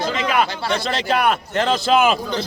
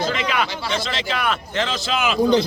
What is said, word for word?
তেরোশো